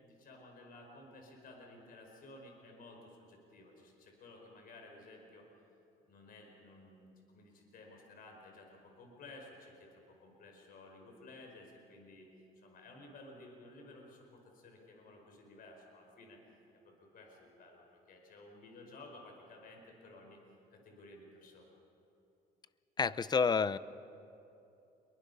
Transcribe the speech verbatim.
Diciamo della complessità delle interazioni è molto soggettivo, c'è quello che magari ad esempio non è, non, come dici te, Monster Hunter è già troppo complesso, c'è chi è troppo complesso League of Legends e quindi insomma è un livello di, un livello di sopportazione, chiamiamolo così, diverso, ma alla fine è proprio questo il bello, perché c'è un videogioco praticamente per ogni categoria di persone. Eh, questo